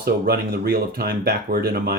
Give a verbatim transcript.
So running the reel of time backward in a